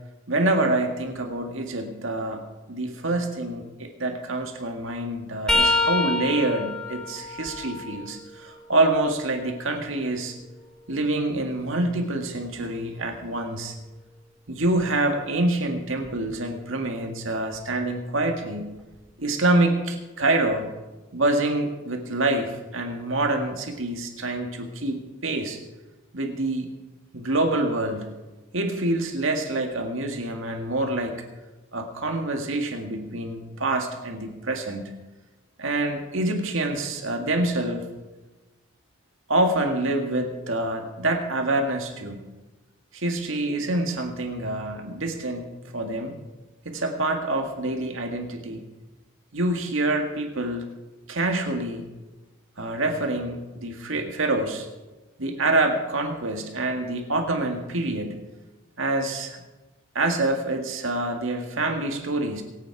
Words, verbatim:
Whenever I think about Egypt, uh, the first thing i- that comes to my mind uh, is how layered its history feels. Almost like the country is living in multiple centuries at once. You have ancient temples and pyramids uh, standing quietly, Islamic Cairo buzzing with life, and modern cities trying to keep pace with the global world. It feels less like a museum and more like a conversation between past and the present. And Egyptians uh, themselves often live with uh, that awareness too. History isn't something uh, distant for them, it's a part of daily identity. You hear people casually uh, referring the Phra- pharaohs, the Arab conquest, and the Ottoman period as, as if it's uh, their family stories